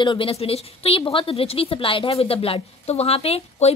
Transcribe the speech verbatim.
और venous drainage, तो ये बहुत रिचली सप्लाइड है विद द ब्लड, तो वहाँ पे कोई